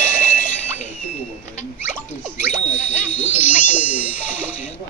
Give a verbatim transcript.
呃，这个我们就斜杠来说，有可能会这个情况。